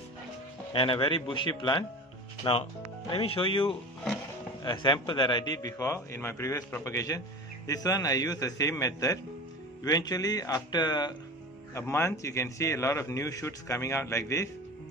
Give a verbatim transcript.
and a very bushy plant. Now let me show you a sample that I did before in my previous propagation. This one I used the same method. Eventually after a month you can see a lot of new shoots coming out like this.